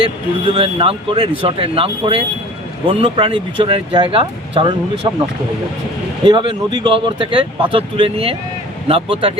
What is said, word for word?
ট্যুরিজমের নাম করে, রিসর্টের নাম করে বন্যপ্রাণী বিচরণের জায়গা, চারণভূমি সব নষ্ট হয়ে যাচ্ছে। এইভাবে নদী গহ্বর থেকে পাথর তুলে নিয়ে নাব্যতাকে